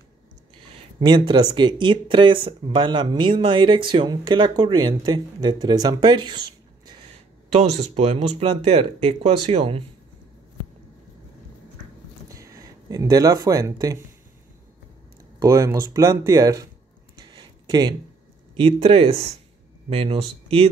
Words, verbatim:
mientras que I tres va en la misma dirección que la corriente de tres amperios. Entonces podemos plantear ecuación de la fuente, podemos plantear que I tres menos I